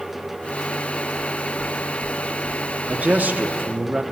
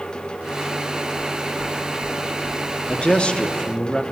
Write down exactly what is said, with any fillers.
A gesture from the